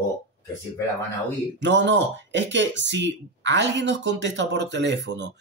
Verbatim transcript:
o que siempre la van a oír. No, no, es que si alguien nos contesta por teléfono